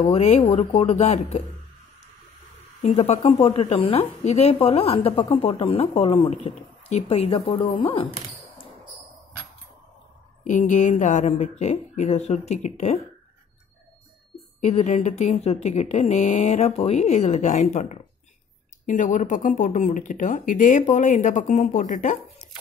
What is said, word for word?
ஒரே ஒரு கோடு தான் இருக்குது. இந்த பக்கம் போட்டுட்டோம்னா இதே போல் அந்த பக்கம் போட்டோம்னா கோலம் முடிச்சிட்டு. இப்போ இதை போடுவோமா? இங்கேருந்து ஆரம்பித்து இதை சுற்றிக்கிட்டு இது ரெண்டுத்தையும் சுற்றிக்கிட்டு நேராக போய் இதில் ஜாயின் பண்ணுறோம். இந்த ஒரு பக்கம் போட்டு முடிச்சிட்டோம். இதே போல் இந்த பக்கமும் போட்டுட்டா